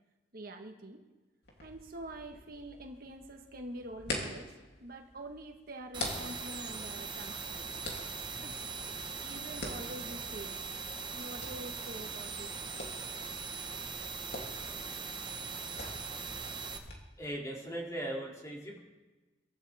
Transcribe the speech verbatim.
reality. And so I feel influencers can be role models, but only if they are responsible and uh, transparent, which isn't always the case. What do you say about this? Eh, definitely, I would say if you